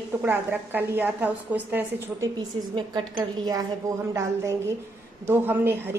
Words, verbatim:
एक टुकड़ा अदरक का लिया था, उसको इस तरह से छोटे पीसेस में कट कर लिया है, वो हम डाल देंगे। दो हमने हरी